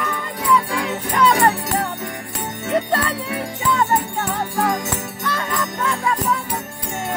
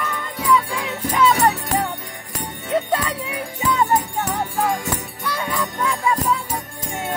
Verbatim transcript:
(no speech)